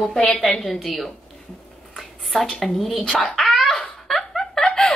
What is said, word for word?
will pay attention to you. Such a needy child. Ah!